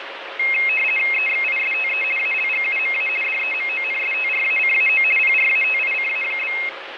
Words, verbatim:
(no speech)